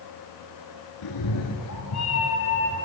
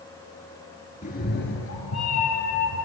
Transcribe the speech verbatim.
(no speech)